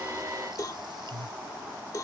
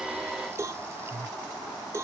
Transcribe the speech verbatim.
(no speech)